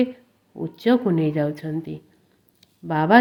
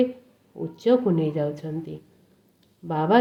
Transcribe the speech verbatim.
ଉଚ୍ଚକୁ ନେଇ ଯାଉଛନ୍ତି। ବାବା